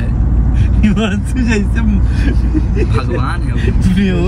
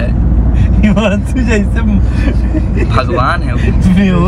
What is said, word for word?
हिमांशु जैसे भगवान है।